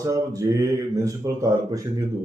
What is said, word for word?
ਸਾਹਿਬ ਜੇ municipal corporation ਦੀ